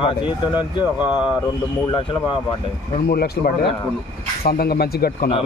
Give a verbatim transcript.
జీతం నుంచి ఒక రెండు మూడు లక్షలు పడ్డాయి రెండు మూడు లక్షలు పడ్డాయి సొంతంగా మంచిగా కట్టుకున్నాను